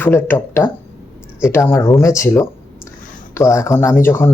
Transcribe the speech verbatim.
ফুলের টবটা এটা আমার রুমে ছিল, তো এখন আমি যখন